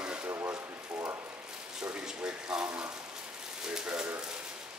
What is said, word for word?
that there was before. So he's way calmer, way better.